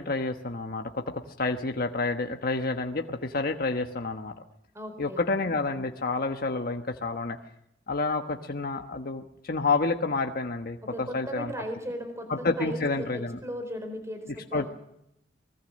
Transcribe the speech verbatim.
Try చేస్తాననమాట. కొత్త కొత్త స్టైల్స్ ఇట్లా ట్రై ట్రై చేయడానికి ప్రతిసారి ట్రై చేస్తాననమాట. ఈ ఓకే. ఒక్కటనే కాదండి, చాలా విషయాలలో ఇంకా చాలా ఉన్నాయి. అలా ఒక చిన్న అది చిన్న హాబీ లెక్క మారిపోయిందండి. ఓకే. కొత్త స్టైల్స్ కొత్తవి ఏమైనా ట్రై కొత్త చేయడం, కొత్త కొత్త థింగ్స్ స్టైల్స్ ఏదైనా ట్రై చేయడం, ఎక్స్‌ప్లోర్ చేయడం మీకేది సెట్ ఎక్స్‌ప్లోర్ అయింది?